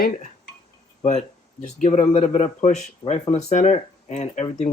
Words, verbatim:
but just give it a little bit of push right from the center and everything